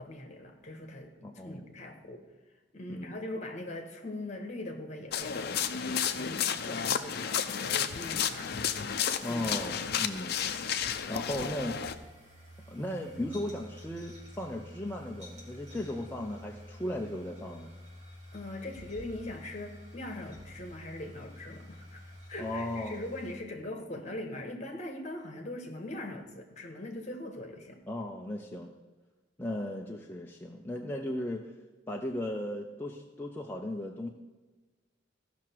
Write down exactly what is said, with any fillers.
面里了，这时候它葱开糊。嗯，然后就是把那个葱的绿的部分也做了。哦，嗯，然后那那比如说我想吃放点芝麻那种，那是这时候放呢，还是出来的时候再放呢？呃，这取决于你想吃面上有芝麻还是里面有芝麻。哦。如果你是整个混到里面，一般但一般好像都是喜欢面上有芝麻，那就最后做就行。哦，那行，那就是行，那那就是。把这个都都做好的那个东